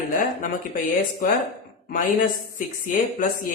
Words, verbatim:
நமக்கு இப்ப a square minus six A plus A